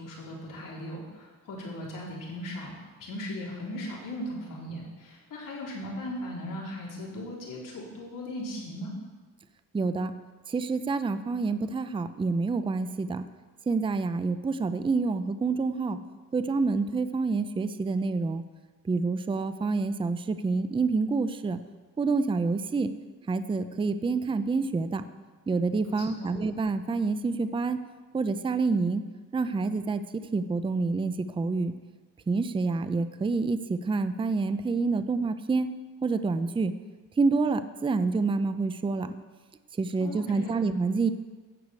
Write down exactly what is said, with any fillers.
就说的不太溜，或者我家里平少平时也很少用到方言。那还有什么办法能让孩子多接触、多练习吗？有的，其实家长方言不太好也没有关系的。现在呀，有不少的应用和公众号会专门推方言学习的内容，比如说方言小视频、音频故事、互动小游戏，孩子可以边看边学的。有的地不错。方还会办方言兴趣班或者夏令营，让孩子在集体活动里练习口语。平时呀，也可以一起看方言配音的动画片或者短剧，听多了自然就慢慢会说了。其实就算 OK。家里环境